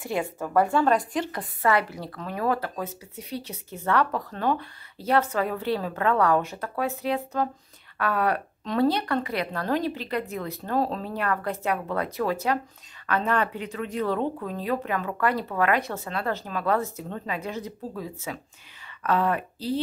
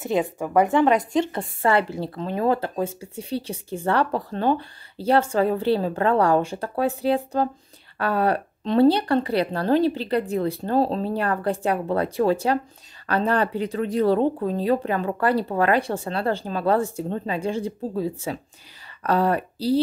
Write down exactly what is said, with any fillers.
средство. Бальзам-растирка с сабельником. У него такой специфический запах, но я в свое время брала уже такое средство. Мне конкретно оно не пригодилось, но у меня в гостях была тетя. Она перетрудила руку, у нее прям рука не поворачивалась, она даже не могла застегнуть на одежде пуговицы. И